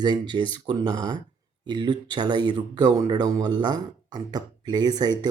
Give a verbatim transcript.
design చేసుకున్న ఇల్లు చాలా ఇరుగ్గా ఉండడం వల్ల అంత ప్లేస్ అయితే